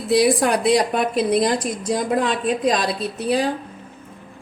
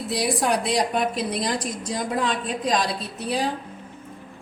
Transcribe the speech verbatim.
ਦੇਖ ਸਕਦੇ ਆਪਾਂ ਕਿੰਨੀਆਂ ਚੀਜ਼ਾਂ ਬਣਾ ਕੇ ਤਿਆਰ ਕੀਤੀਆਂ।